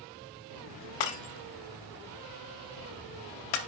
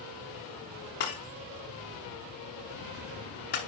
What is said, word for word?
(no speech)